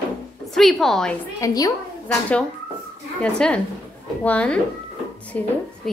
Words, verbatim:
Three points. And you, Zamcho? Your turn. One, two, three.